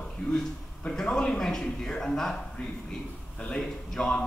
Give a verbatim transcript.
accused, but can only mention here, and that briefly, the late John